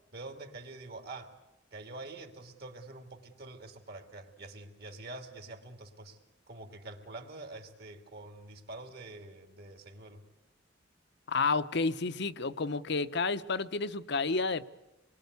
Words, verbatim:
veo dónde cayó y digo, ah, cayó ahí, entonces tengo que hacer un poquito esto para acá, y así, y así, y así apuntas, pues, como que calculando este, con disparos de, de señuelo. Ah, ok, sí, sí, o como que cada disparo tiene su caída de